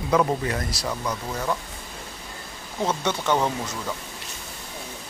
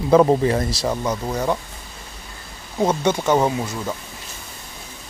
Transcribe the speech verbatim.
نضربوا بها ان شاء الله دويره وغدا تلقاوها موجوده.